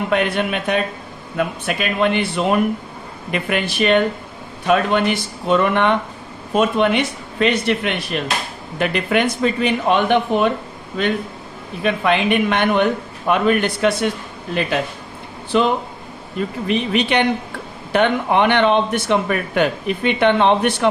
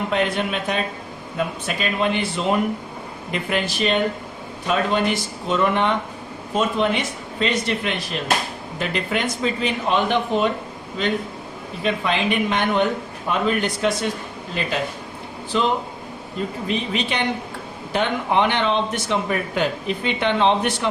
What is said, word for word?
comparison method. The second one is zone differential. Third one is corona. Fourth one is phase differential. The difference between all the four will you can find in manual or we'll discuss it later. So you, we, we can turn on or off this comparator. If we turn off this comparator,